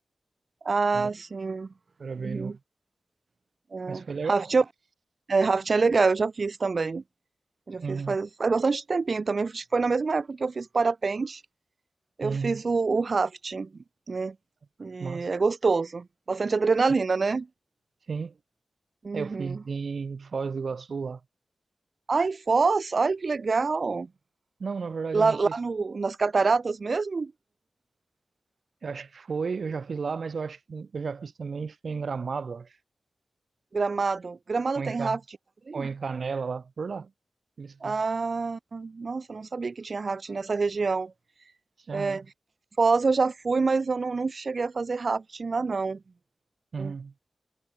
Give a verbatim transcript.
Ah, sim. para ver Uhum. novo. Mas É. foi legal. Raft, eu, é, raft é legal, eu já fiz também. Eu já fiz Uhum. faz, faz bastante tempinho também. Acho que foi na mesma época que eu fiz parapente, eu Uhum. fiz o, o rafting, né? E Massa. é gostoso. Bastante adrenalina, né? Sim. Eu fiz Uhum. em Foz do Iguaçu lá. Ai, Foz, ai que legal. Não, na verdade eu Lá, não lá sei se. no, nas cataratas mesmo? Eu acho que foi, eu já fiz lá, mas eu acho que eu já fiz também, foi em Gramado, eu acho. Gramado. Gramado Ou em, tem Ca- rafting ou também? em Canela lá, por lá. Eles cantos. Ah, nossa, eu não sabia que tinha rafting nessa região. É, Aham. Foz eu já fui, mas eu não, não cheguei a fazer rafting lá não. Uhum.